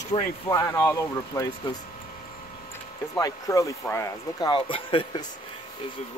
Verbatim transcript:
string flying all over the place because it's like curly fries. Look how it's, it's just